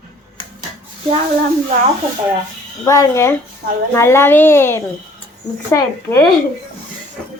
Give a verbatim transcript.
பாருங்க நல்லாவே மிக்ஸ் ஆயிருக்கு.